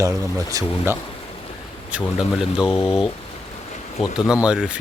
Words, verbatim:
ഇതാണ് നമ്മളെ ചൂണ്ട. ചൂണ്ടമ്മൽ എന്തോ കൊത്തുന്ന മാതിരി